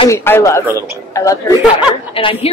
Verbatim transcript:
I mean, I love, for a little while. I love Harry Potter, and I'm here